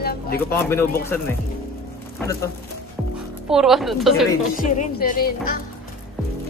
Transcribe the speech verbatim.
Hindi ko pa nga binubuksan eh. Ano to? Puro ano to? Syringe. Syringe. Ah.